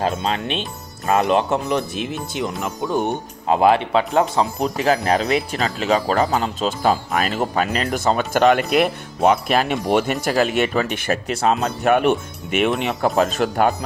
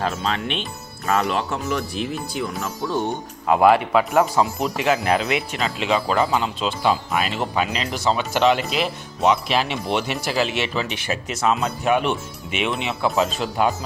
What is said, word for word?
ధర్మాన్ని ఆ లోకంలో జీవించి ఉన్నప్పుడు వారి పట్ల సంపూర్తిగా నెరవేర్చినట్లుగా కూడా మనం చూస్తాం. ఆయనకు పన్నెండు సంవత్సరాలకే వాక్యాన్ని బోధించగలిగేటువంటి శక్తి సామర్థ్యాలు దేవుని యొక్క పరిశుద్ధాత్మ